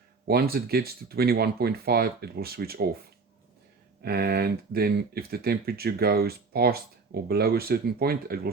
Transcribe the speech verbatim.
Once it gets to twenty-one point five, it will switch off. And then if the temperature goes past or below a certain point, it will